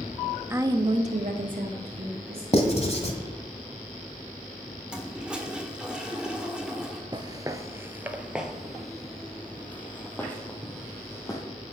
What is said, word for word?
I am going to reconcile with you.